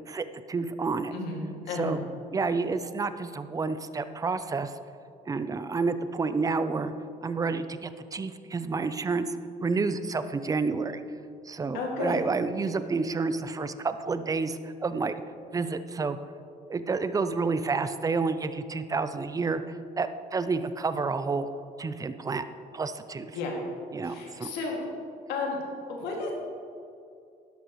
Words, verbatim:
fit the tooth on it. Mhm, uh-huh. So, yeah, you it's not just a one-step process, and, uh, I'm at the point now where I'm ready to get the teeth because my insurance renews itself in January. So, Oh, but I good. I use up the insurance the first couple of days of my visit, so it do it goes really fast. They only give you two thousand a year. That doesn't even cover a whole tooth implant plus the tooth, Yeah. you know, so So, um, what is